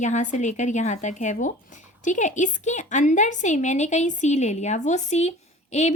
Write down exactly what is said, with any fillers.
यहाँ से लेकर यहाँ तक है वो, ठीक है। इसके अंदर से मैंने कहीं सी ले लिया, वो सी ए